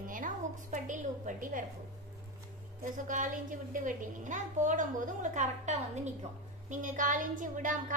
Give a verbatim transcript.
ஏன்னா ஹுக்ஸ் பட்டி லூப் பட்டி வரப்போகுது. ஸோ கால் இன்ச்சு விட்டு வெட்டினீங்கன்னா அது போடும்போது உங்களுக்கு கரெக்டாக வந்து நிற்கும். நீங்கள் கால் இன்ச்சு விடாம